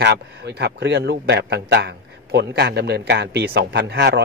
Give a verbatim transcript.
ครับโดยขับเคลื่อนรูปแบบต่างๆผลการดำเนินการปีสองพันห้าร้อย